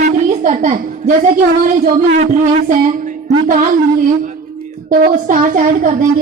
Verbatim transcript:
Increase करता है। जैसे कि हमारे जो भी न्यूट्रिएंट्स हैं निकाल लिए तो स्टार्च ऐड कर देंगे।